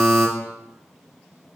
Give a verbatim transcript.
(no speech)